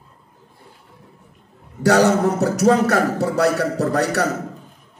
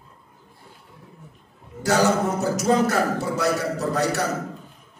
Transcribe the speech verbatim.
dalam memperjuangkan perbaikan-perbaikan